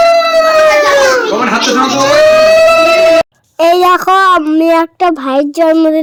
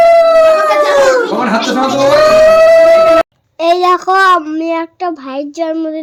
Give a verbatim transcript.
এই দেখো আমি একটা ভাইয়ের জন্মদিন